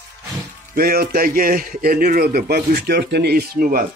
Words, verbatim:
Veyahut da ki elli roda. Bak üç dört tane ismi var.